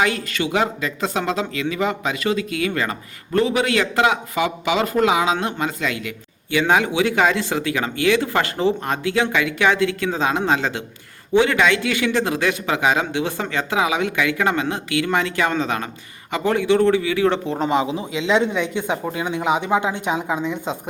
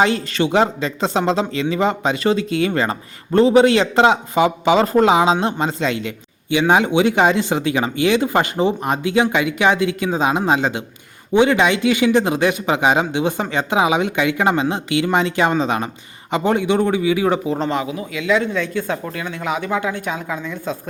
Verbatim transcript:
ായി sugar, രക്തസമ്മർദ്ദം എന്നിവ പരിശോധിക്കുകയും വേണം. ബ്ലൂബെറി എത്ര പവർഫുൾ ആണെന്ന് മനസ്സിലായില്ലേ? എന്നാൽ ഒരു കാര്യം ശ്രദ്ധിക്കണം, ഏത് ഭക്ഷണവും അധികം കഴിക്കാതിരിക്കുന്നതാണ് നല്ലത്. ഒരു ഡയറ്റീഷ്യൻ്റെ നിർദ്ദേശപ്രകാരം ദിവസം എത്ര അളവിൽ കഴിക്കണമെന്ന് തീരുമാനിക്കാവുന്നതാണ്. അപ്പോൾ ഇതോടുകൂടി വീഡിയോയുടെ പൂർണ്ണമാകുന്നു. എല്ലാവരും ലൈക്ക് സപ്പോർട്ട് ചെയ്യണം. നിങ്ങൾ ആദ്യമായിട്ടാണ് ഈ ചാനൽ കാണുന്നതെങ്കിൽ സബ്സ്ക്രൈബ്